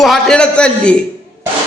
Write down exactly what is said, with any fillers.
हॉटेलात चालली.